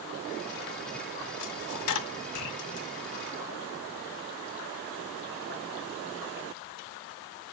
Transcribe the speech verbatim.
(no speech)